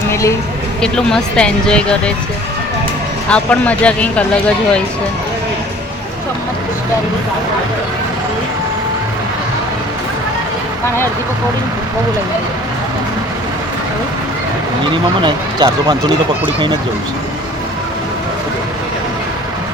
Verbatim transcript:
Family કેટલું મસ્ત enjoy કરે છે. આ પણ મજા કંઈક અલગ જ હોય છે. મિનિમમ ને ચારસો પાંચસો ની તો પકોડી ખાઈને જ જવું છે.